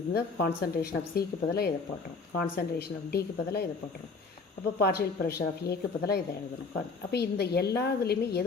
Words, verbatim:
இங்கே concentration of சிக்கு பதிலாக இதை போட்டுரும், கான்சன்ட்ரேஷன் ஆஃப் டிக்கு பதிலாக இதை போட்டுரும். அப்போ பார்ஷியல் ப்ரெஷர் ஆஃப் ஏக்கு பதிலாக இதை எழுதணும். அப்போ இந்த எல்லாத்துலேயுமே எது